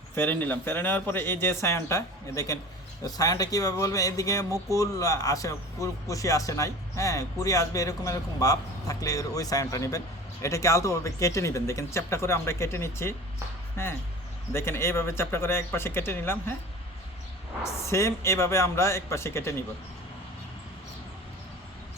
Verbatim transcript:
ফেরে নিলাম। ফেরে নেওয়ার পরে এই যে সায়ানটা দেখেন, সায়ানটা কীভাবে বলবেন, এদিকে মুকুল আসে, কুশি আসে নাই, হ্যাঁ কুড়ি আসবে এরকম এরকম ভাব থাকলে ওই সায়ানটা নেবেন। এটাকে আলতোভাবে কেটে নেবেন, দেখেন চ্যাপটা করে আমরা কেটে নিচ্ছি। হ্যাঁ দেখেন এইভাবে চ্যাপটা করে এক পাশে কেটে নিলাম। হ্যাঁ সেম এভাবে আমরা এক পাশে কেটে নিব।